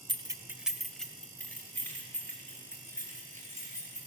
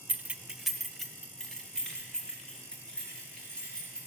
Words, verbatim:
(no speech)